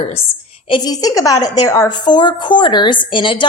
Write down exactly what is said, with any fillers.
If you think about it, there are four quarters in a dollar.